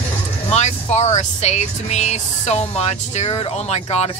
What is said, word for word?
My forest saved me so much, dude. Oh my god. If